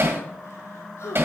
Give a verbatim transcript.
(no speech)